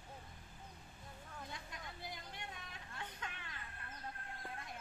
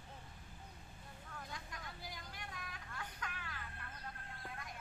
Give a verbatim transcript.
Yang merah. Kamu dapat yang merah ya.